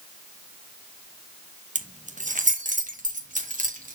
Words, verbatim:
(no speech)